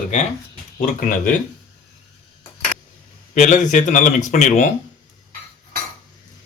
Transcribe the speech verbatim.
இருக்கேன் உருக்குனது. இப்போ எல்லாத்தையும் சேர்த்து நல்லா மிக்ஸ் பண்ணிடுவோம்.